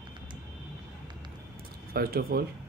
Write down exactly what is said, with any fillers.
First of all,